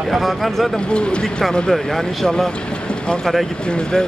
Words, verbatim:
Ya Hakan zaten bu lig tanıdı. Yani inşallah Ankara'ya gittiğimizde